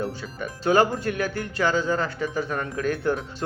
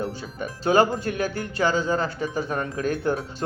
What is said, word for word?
जाऊ शकतात. सोलापूर जिल्ह्यातील चार हजार अठ्ठ्याहत्तर जणांकडे तर